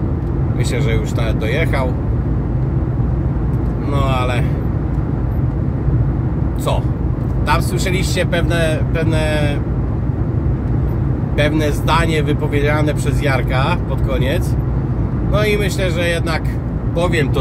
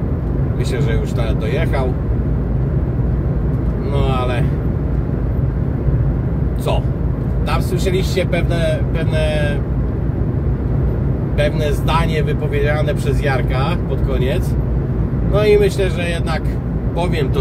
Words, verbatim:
Myślę, że już nawet dojechał. No ale co? Tam słyszeliście pewne pewne pewne zdanie wypowiedziane przez Jarka pod koniec. No i myślę, że jednak powiem to